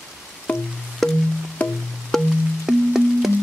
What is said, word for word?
(no speech)